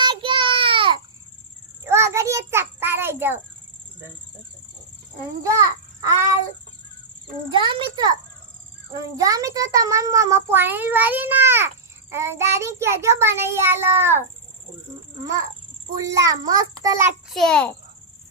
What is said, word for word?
તો અગર એ ચકતા રહી જાવ જો આ જો મિત્રો જો મિત્રો તમાર મમ્મા પાણી વાળી ના દાદી કેજો બનાવી આલો પુલ્લા મસ્ત લાગશે.